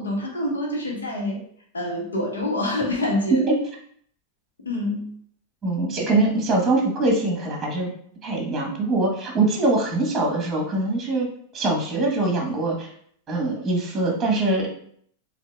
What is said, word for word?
动，它更多就是在，呃，躲着我的感觉。嗯。嗯，小可能小仓鼠个性可能还是不太一样。不过我我记得我很小的时候，可能是小学的时候养过，嗯，一次，但是